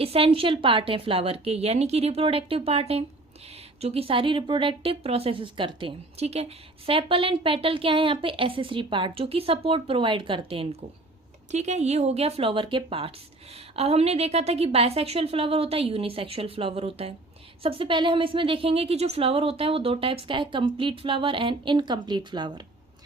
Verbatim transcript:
Essential part हैं flower के, यानी कि रिप्रोडक्टिव पार्ट हैं जो कि सारी रिप्रोडक्टिव प्रोसेसेस करते हैं, ठीक है। सेपल एंड पेटल क्या है यहाँ पे, एसेसरी पार्ट जो कि सपोर्ट प्रोवाइड करते हैं इनको, ठीक है। ये हो गया फ्लावर के पार्ट्स। अब हमने देखा था कि बायसेक्सुअल फ्लावर होता है, यूनिसेक्सुअल फ्लावर होता है। सबसे पहले हम इसमें देखेंगे कि जो फ्लावर होता है वो दो टाइप्स का है, complete flower and incomplete flower.